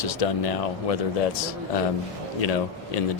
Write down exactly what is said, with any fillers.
is done now, whether that's um, you know in the